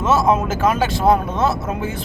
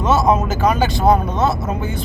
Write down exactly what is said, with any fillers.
அவங்களுடைய கான்டாக்ட்ஸ் வாங்கினதும் ரொம்ப யூஸ்